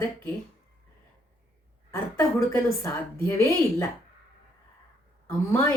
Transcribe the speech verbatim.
ಅದಕ್ಕೆ ಅರ್ಥ ಹುಡುಕಲು ಸಾಧ್ಯವೇ ಇಲ್ಲ. ಅಮ್ಮ